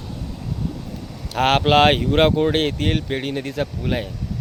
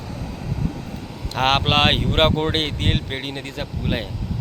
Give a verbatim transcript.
हा आपला हिवरा कोरडे येथील पेडी नदीचा पूल आहे.